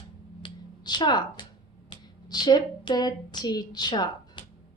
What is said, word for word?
Chop, chippity chop.